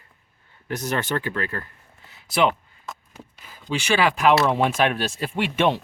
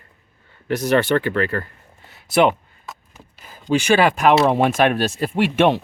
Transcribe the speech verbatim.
This is our circuit breaker. So we should have power on one side of this. If we don't,